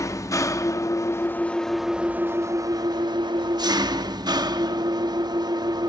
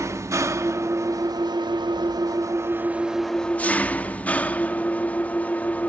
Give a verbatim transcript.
(no speech)